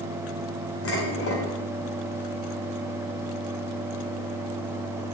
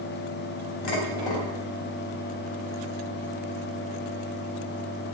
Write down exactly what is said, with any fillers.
(no speech)